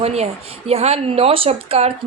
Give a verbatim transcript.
ध्वनि है। यहाँ नौ शब्द का अर्थ